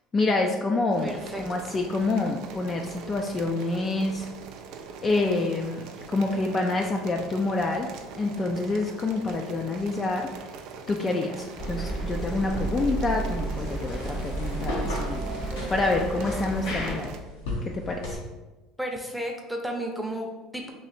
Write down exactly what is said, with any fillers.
Mira, es como, como Perfecto. así, como poner situaciones eh, como que van a desafiar tu moral. Entonces es como para yo analizar, ¿tú qué harías? Entonces yo tengo una pregunta, tú me puedes hacer otra pregunta, así, para ver cómo está nuestra moral. ¿Qué te parece? Perfecto, también como tipo